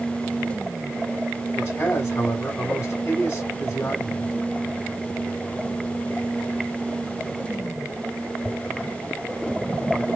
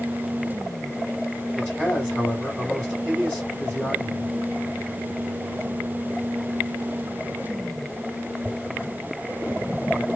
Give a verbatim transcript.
which has, however, a most hideous physiognomy.